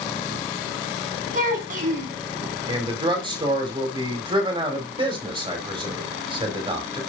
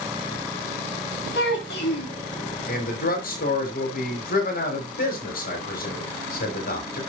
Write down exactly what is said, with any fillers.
And the drugstores will be driven out of business, I presume, said the doctor.